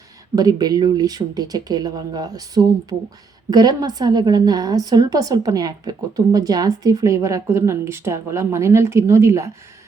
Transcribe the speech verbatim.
ಬರೀ ಬೆಳ್ಳುಳ್ಳಿ, ಶುಂಠಿ, ಚಕ್ಕೆ, ಲವಂಗ, ಸೋಂಪು, ಗರಂ ಮಸಾಲೆಗಳನ್ನು ಸ್ವಲ್ಪ ಸ್ವಲ್ಪನೇ ಹಾಕಬೇಕು. ತುಂಬ ಜಾಸ್ತಿ ಫ್ಲೇವರ್ ಹಾಕಿದ್ರೆ ನನಗಿಷ್ಟ ಆಗೋಲ್ಲ, ಮನೆಯಲ್ಲಿ ತಿನ್ನೋದಿಲ್ಲ.